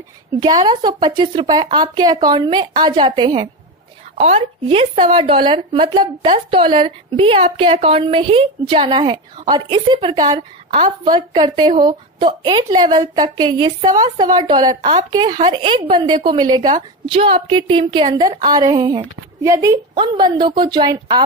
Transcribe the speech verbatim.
ग्यारह सौ पच्चीस रुपए आपके अकाउंट में आ जाते हैं और ये सवा डॉलर मतलब दस डॉलर भी आपके अकाउंट में ही जाना है। और इसी प्रकार आप वर्क करते हो तो एट लेवल तक के ये सवा सवा डॉलर आपके हर एक बंदे को मिलेगा जो आपकी टीम के अंदर आ रहे हैं। यदि उन बंदों को ज्वाइन आप